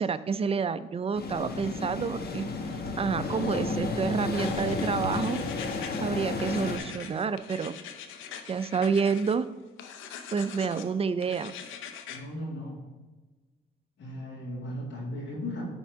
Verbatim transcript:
¿Será que se le dañó? Estaba pensando porque, ajá, como es tu herramienta de trabajo, habría que solucionar, pero ya sabiendo, pues me hago una idea. No, no, no. Eh, guarda, tal vez,